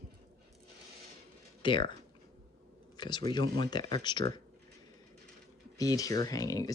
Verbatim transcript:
there, because we don't want that extra bead here hanging.